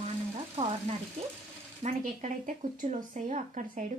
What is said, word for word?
సమానంగా కార్నర్కి మనకి ఎక్కడైతే కుచ్చులు వస్తాయో అక్కడ సైడ్